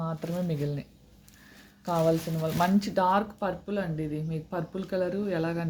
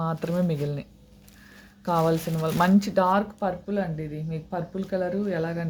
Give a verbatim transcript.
మాత్రమే మిగిలినాయి కావాల్సిన వాళ్ళు. మంచి డార్క్ పర్పుల్ అండి ఇది. మీకు పర్పుల్ కలరు ఎలాగంటే